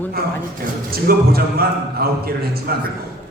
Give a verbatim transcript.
돈도 많이 들어요. 증거 보장만 아홉 개를 했지만